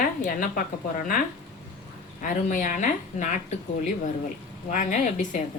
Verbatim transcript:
என்ன பார்க்க போகிறோன்னா அருமையான நாட்டுக்கோழி வறுவல். வாங்க எப்படி செய்யறது.